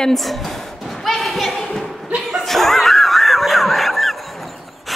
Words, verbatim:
And wait, we can't.